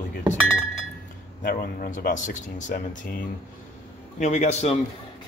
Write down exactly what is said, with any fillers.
really good too. That one runs about sixteen, seventeen. You know, we got some